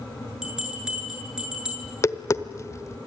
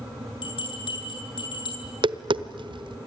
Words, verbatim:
(no speech)